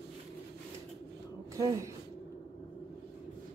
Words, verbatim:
Okay.